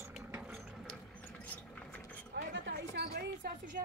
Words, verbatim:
Ay, bata, isa ba yun? Sa susya.